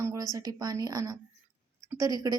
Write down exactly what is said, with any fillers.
आंघोळीसाठी पाणी आणा. तर इकडे